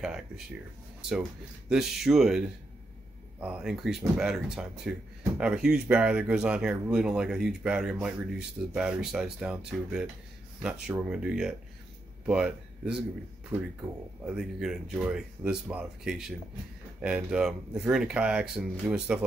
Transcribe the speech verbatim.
pack this year. So this should uh, increase my battery time too. I have a huge battery that goes on here. I really don't like a huge battery. I might reduce the battery size down to a bit. Not sure what I'm going to do yet, but this is going to be pretty cool. I think you're going to enjoy this modification. And um, if you're into kayaks and doing stuff like